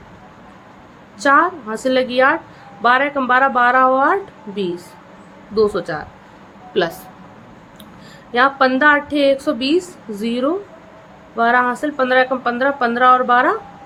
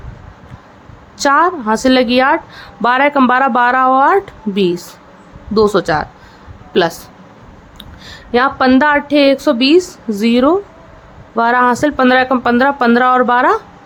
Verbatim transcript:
चार, हासिल लगी आठ, बारह कम बारह, बारह और आठ बीस, दो सौ चार प्लस यहाँ पंद्रह अट्ठे एक सौ बीस, जीरो, बारह हासिल, पंद्रह कम पंद्रह, पंद्रह और बारह